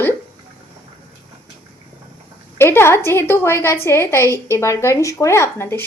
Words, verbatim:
এটা যেহেতু হয়ে গেছে তাই এবার গার্নিশ করে আপনাদের